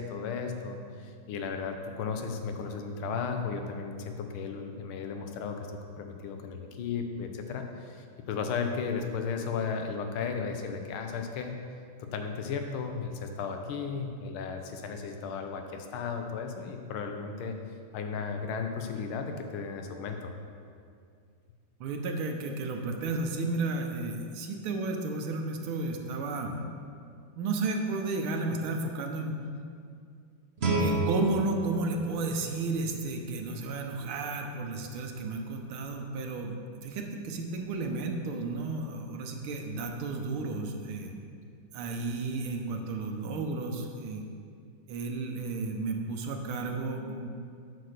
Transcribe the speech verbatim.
todo esto, y la verdad, tú conoces, me conoces mi trabajo, yo también siento que él me he demostrado que estoy comprometido con el equipo, etcétera. Y pues vas a ver que después de eso va, él va a caer y va a decir de que, ah, ¿sabes qué? Totalmente cierto, él se ha estado aquí, él ha, si se ha necesitado algo aquí ha estado, todo eso, y probablemente hay una gran posibilidad de que te den ese aumento. Ahorita que, que, que lo planteas así, mira, eh, sí te voy, te voy a ser honesto, estaba, no sabía por dónde llegar, me estaba enfocando en, en cómo, ¿no? Cómo le puedo decir este, que no se va a enojar por las historias que me han contado, pero fíjate que sí tengo elementos, ¿no? Ahora sí que datos duros, eh, ahí en cuanto a los logros, eh, él eh, me puso a cargo